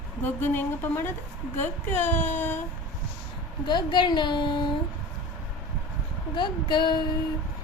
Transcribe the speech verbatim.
ಗಗ್ಗನ ಹೆಂಗಪ್ಪ ಮಾಡೋದು? ಗಗ್ಗ ಗಗ್ಗಣ್ಣ ಗಗ್ಗ